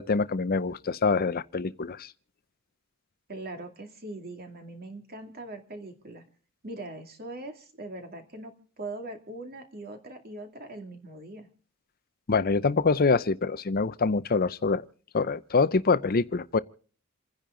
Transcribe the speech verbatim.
tema que a mí me gusta, ¿sabes? De las películas. Claro que sí, dígame, a mí me encanta ver películas. Mira, eso es de verdad que no puedo ver una y otra y otra el mismo día. Bueno, yo tampoco soy así, pero sí me gusta mucho hablar sobre, sobre todo tipo de películas, pues.